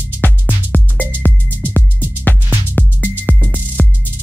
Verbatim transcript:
(no speech)